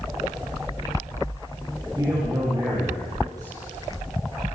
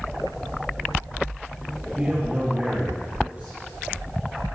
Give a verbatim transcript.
We don't know where it is.